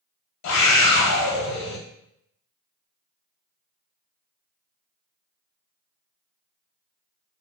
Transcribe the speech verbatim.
(no speech)